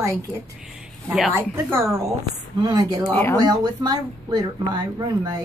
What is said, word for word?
blanket. I yep. like the girls. I'm going to get along yep. well with my litter, my roommate.